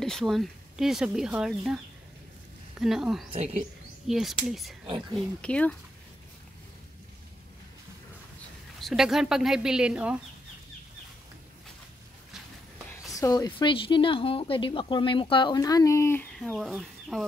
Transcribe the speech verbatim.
This one. This is a bit hard na. Kana oh. Take it. Yes, please. Okay. Thank you. So daghan pag naibilin oh. So i-fridge ni na ho kay di ako may mukaon ani. Awa oh. Awa.